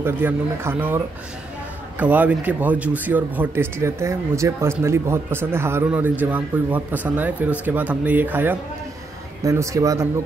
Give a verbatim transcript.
कर दिया हम लोग ने खाना, और कबाब इनके बहुत जूसी और बहुत टेस्टी रहते हैं। मुझे पर्सनली बहुत पसंद है, हारून और इंजमाम को भी बहुत पसंद आए। फिर उसके बाद हमने ये खाया, देन उसके बाद हम लोग